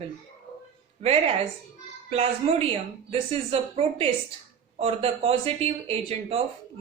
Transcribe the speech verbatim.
Whereas Plasmodium, this is a protist or the causative agent of